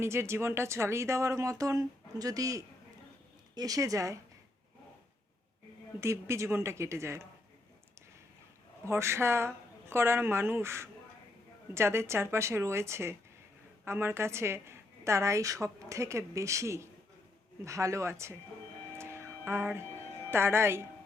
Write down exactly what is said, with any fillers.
নিজের জীবনটা চালিয়ে দেওয়ার মতন যদি এসে যায়, দিব্যি জীবনটা কেটে যায়। ভরসা করার মানুষ যাদের চারপাশে রয়েছে আমার কাছে, তারাই সব থেকে বেশি ভালো আছে, আর তারাই